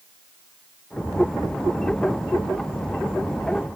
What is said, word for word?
(no speech)